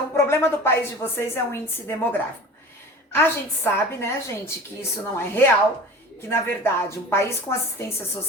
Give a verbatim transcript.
O problema do país de vocês é o índice demográfico. A gente sabe, né, gente, que isso não é real, que na verdade um país com assistência social